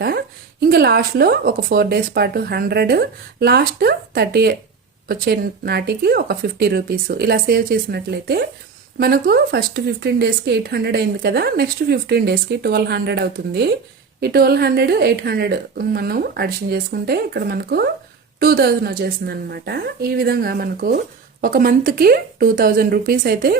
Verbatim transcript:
ఇంకా లాస్ట్లో ఒక ఫోర్ డేస్ పాటు హండ్రెడ్, లాస్ట్ థర్టీ వచ్చే నాటికి ఒక ఫిఫ్టీ రూపీస్ ఇలా సేవ్ చేసినట్లయితే మనకు ఫస్ట్ ఫిఫ్టీన్ డేస్కి ఎయిట్ హండ్రెడ్ అయింది కదా, నెక్స్ట్ ఫిఫ్టీన్ డేస్కి ట్వెల్వ్ హండ్రెడ్ అవుతుంది. ఈ ట్వెల్వ్ హండ్రెడ్ ఎయిట్ హండ్రెడ్ మనం అడిషన్ చేసుకుంటే ఇక్కడ మనకు టూ థౌజండ్ వచ్చేసింది అనమాట. ఈ విధంగా మనకు ఒక మంత్కి టూ థౌజండ్ రూపీస్ అయితే